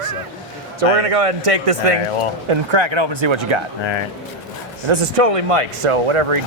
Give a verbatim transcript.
So, so we're going to go ahead and take this thing right, well, and crack it open and see what you got. All right. And this is totally Mike, so whatever he